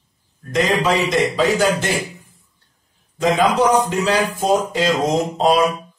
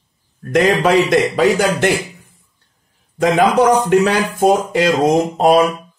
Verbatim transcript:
day by day, by the day. The number of demand for a room on